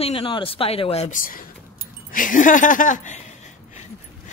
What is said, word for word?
Cleaning all the spider webs.